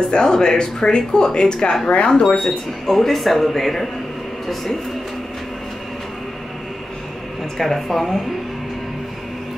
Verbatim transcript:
This elevator is pretty cool. It's got round doors. It's the oldest elevator. Just see. It's got a phone.